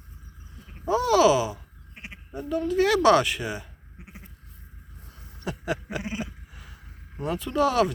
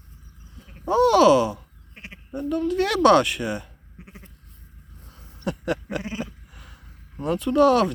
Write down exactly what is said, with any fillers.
O! Będą dwie Basie. No cudownie.